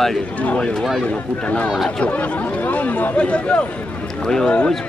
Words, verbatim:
Wale tu wale wale unakuta nao wanachoka. Kwa hiyo